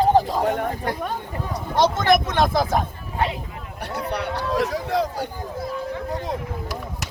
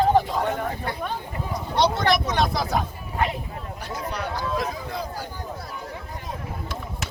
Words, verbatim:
Hakuna kula sasa.